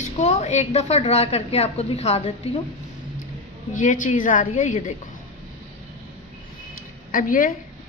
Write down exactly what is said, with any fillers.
इसको एक दफ़ा ड्रा करके आपको दिखा देती हूँ। ये चीज़ आ रही है, ये देखो। अब ये